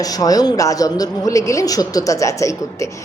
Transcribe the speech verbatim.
স্বয়ং রাজ অন্দরমহলে গেলেন সত্যতা যাচাই করতে।